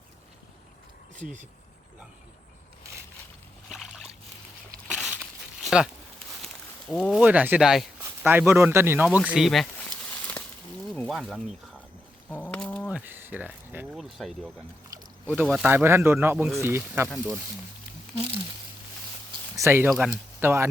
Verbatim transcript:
สี่สิบลังล่ะโอ้ยน่าเสียดายตายบ่โดนตอนนี้น้องเบิ้งสีไหมหมู่บ้านหลังนี้ขาดโอ้ยเสียดายโอ้ใส่เดียวกันโอ้แต่ว่าตายเพราะท่านโดนเนาะเบิ้งสีครับท่านโดนใส่เดียวกันแต่ว่า